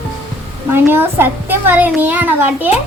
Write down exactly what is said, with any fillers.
മനു സത്യം പറയും നീയാണോ കാട്ടിയെ?